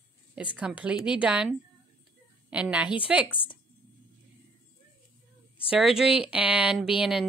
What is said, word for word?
is completely done. And now he's fixed. Surgery and being in